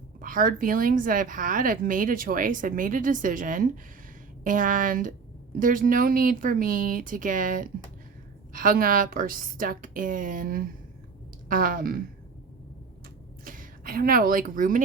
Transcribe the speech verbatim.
hard feelings that I've had, I've made a choice, I've made a decision, and there's no need for me to get hung up or stuck in, um, I don't know, like ruminating